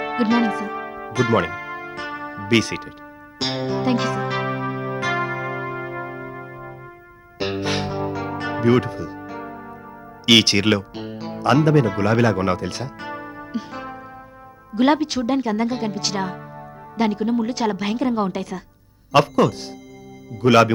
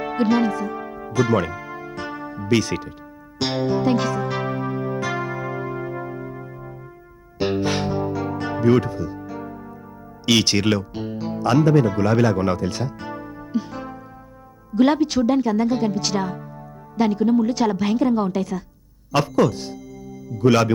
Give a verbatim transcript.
Good morning sir. Good morning. Be seated. Thank you sir. Beautiful. ఈ చీరలో అందమైన గులాబీలాగా ఉన్నావు తెలుసా? గులాబీ చూడ్డానికి అందంగా కనిపించినా దానికున్న ముళ్ళు చాలా భయంకరంగా ఉంటాయి సార్. Of course. గులాబీ